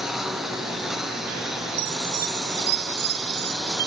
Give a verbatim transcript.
(no speech)